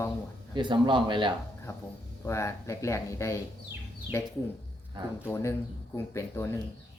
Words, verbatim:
งวดคือสำรองไว้แล้วครับผมว่าแรกๆนี้ได้ได้กุ้งกุ้งตัวนึงกุ้งเป็นตัวนึง